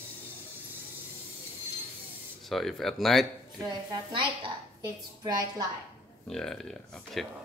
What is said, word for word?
So if at night. So if at night uh, it's bright light. Yeah, yeah, okay.